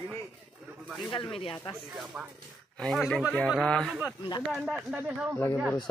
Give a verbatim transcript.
Tinggal media atas. Nah, ini dan Tiara lagi berusaha